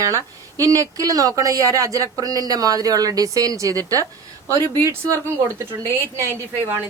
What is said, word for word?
ഈ നെക്കിൽ നോക്കണം, ഈ ഒരു അജ്രക് പ്രിന്റിന്റെ മാതിരിയുള്ള ഡിസൈൻ ചെയ്തിട്ട് ഒരു ബീഡ്സ് വർക്കും കൊടുത്തിട്ടുണ്ട്. എയ്റ്റ് നയൻറ്റി ഫൈവ് ആണ്